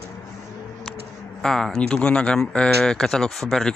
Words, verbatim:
A, niedługo nagram e, katalog Faberlic